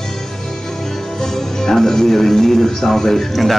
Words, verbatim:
and that we are in need of salvation. And